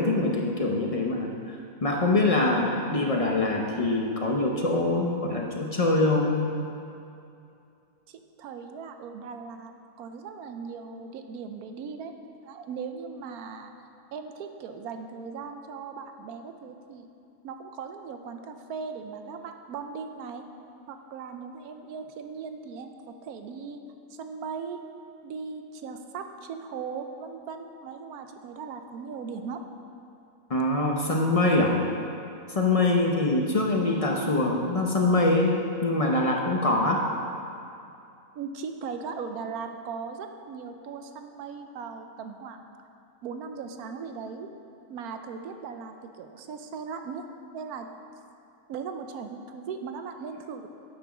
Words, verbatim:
thích mấy cái kiểu như thế mà mà không biết là đi vào Đà Lạt thì có nhiều chỗ gọi là chỗ chơi không? Chị thấy là ở Đà Lạt có rất là nhiều địa điểm để đi đấy. Đấy, nếu như mà em thích kiểu dành thời gian cho bạn bè các thứ thì nó cũng có rất nhiều quán cà phê để mà các bạn bonding này. Hoặc là nếu mà em yêu thiên nhiên thì em có thể đi săn mây, đi chèo sắp trên hồ, vân vân. Nói chung là chị thấy Đà Lạt có nhiều điểm lắm. À, săn mây à? Săn mây thì trước em đi Tà Xùa cũng có săn mây ấy, nhưng mà Đà Lạt cũng có á. Ừ, Chị thấy là ở Đà Lạt có rất nhiều tour săn mây vào tầm khoảng bốn năm giờ sáng gì đấy. Mà thời tiết Đà Lạt thì kiểu se se lạnh ấy. Nên là đấy là một trải nghiệm thú vị mà các bạn nên thử.